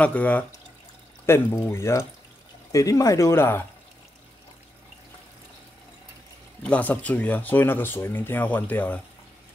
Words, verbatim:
那个啊，变无味啊！哎，你卖落啦，垃圾水啊！所以那个水明天要换掉了。